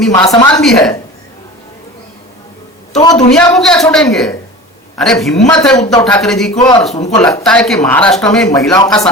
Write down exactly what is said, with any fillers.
मां समान भी है, तो वो दुनिया को क्या छोड़ेंगे। अरे हिम्मत है उद्धव ठाकरे जी को, और उनको लगता है कि महाराष्ट्र में महिलाओं का